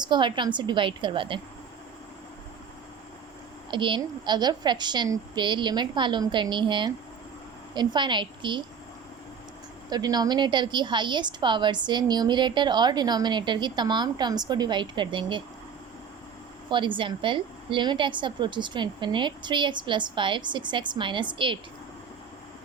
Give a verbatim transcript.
इसको हर टर्म से डिवाइड करवा दें। अगेन अगर फ्रैक्शन पे लिमिट मालूम करनी है इनफाइनाइट की, तो डिनोमिनेटर की हाईएस्ट पावर से न्यूमरेटर और डिनोमिनेटर की तमाम टर्म्स को डिवाइड कर देंगे। For example limit x approaches to infinite three x plus five six x minus eight,